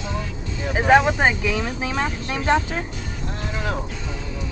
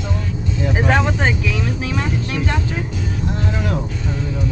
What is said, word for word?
Is that what the game is named after? Named after? I don't know.